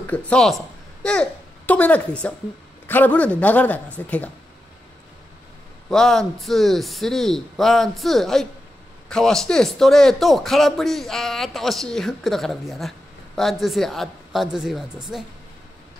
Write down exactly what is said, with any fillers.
そうそう。で、止めなくていいですよ。空振るんで流れないからですね、手が。ワン、ツー、スリー、ワン、ツー、はい。かわして、ストレート、空振り、あーっと惜しい、フックの空振りやな。ワン、ツー、スリー、あ、ワン、ツー、スリー、ワン、ツーですね。